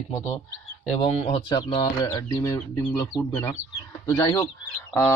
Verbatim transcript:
ঠিকমতো এবং হচ্ছে আপনার ডিমের ডিমগুলো ফুটবে না। তো যাই হোক